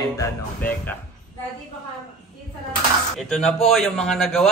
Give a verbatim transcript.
Tanong, Becca. Daddy, baka ito na po yung mga nagawa.